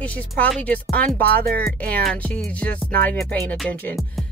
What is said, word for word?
She's probably just unbothered and she's just not even paying attention